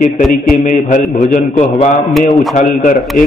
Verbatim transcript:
के तरीके में फल भोजन को हवा में उछालकर एक